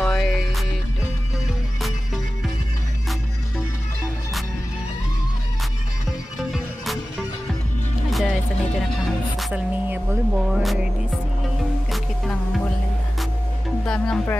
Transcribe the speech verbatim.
Guys, nandito na kami sa Salmiya Boulevard. This is, kakit lang mall nila. Ang dami ng